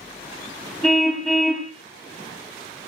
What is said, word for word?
(no speech)